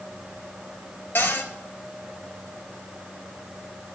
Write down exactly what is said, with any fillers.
(no speech)